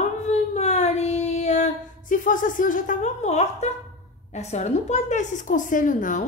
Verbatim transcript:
Ave Maria, se fosse assim eu já estava morta. A senhora não pode dar esses conselhos não.